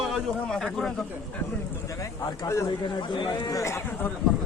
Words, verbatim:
আর কাছে